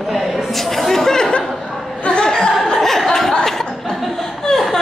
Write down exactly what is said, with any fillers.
face.